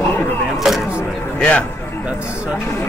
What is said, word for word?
Look at the vampires. Yeah. That's such a